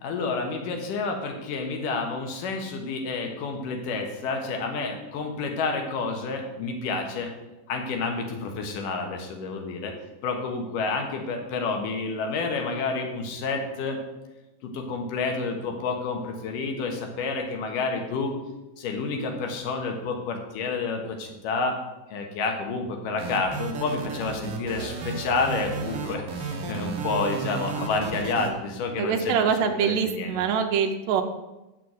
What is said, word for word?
Allora, mi piaceva perché mi dava un senso di, ehm, completezza, cioè a me completare cose mi piace, anche in ambito professionale adesso devo dire, però comunque anche per per hobby, l'avere magari un set tutto completo del tuo Pokémon preferito e sapere che magari tu sei l'unica persona del tuo quartiere, della tua città, ehm, che ha comunque quella carta, un po' mi faceva sentire speciale e comunque, ehm, un po' diciamo avanti agli altri. So che E non questa è c'è una cosa possibilità di bellissima, niente. no, che il tuo